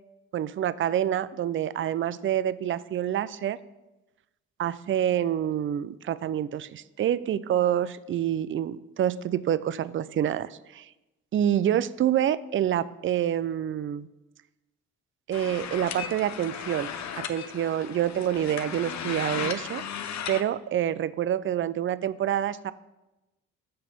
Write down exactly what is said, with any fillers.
bueno, es una cadena donde además de depilación láser, hacen tratamientos estéticos y, y todo este tipo de cosas relacionadas. Y yo estuve en la, eh, eh, en la parte de atención. Atención, yo no tengo ni idea, yo no he estudiado eso, pero eh, recuerdo que durante una temporada estaba